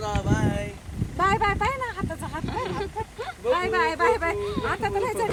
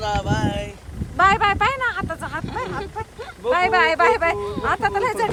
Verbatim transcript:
bye bye bye bye ना हाताचा हात bye bye bye bye bye आता तर